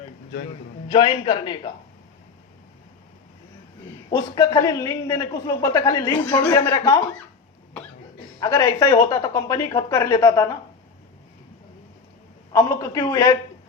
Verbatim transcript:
Join करने का। उसका खाली लिंक देने, कुछ लोग बोलते खाली लिंक छोड़ दिया मेरा काम। अगर ऐसा ही होता तो कंपनी खुद कर लेता था ना। हम लोग को क्यों एक